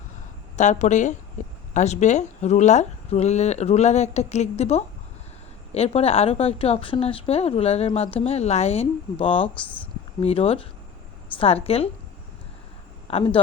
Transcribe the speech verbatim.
তারপরে আসবে রুলার, রুলারে রুলারে একটা ক্লিক দিব। এরপরে আরও কয়েকটি অপশন আসবে রুলারের মাধ্যমে, লাইন, বক্স, মিরর, সার্কেল। আমি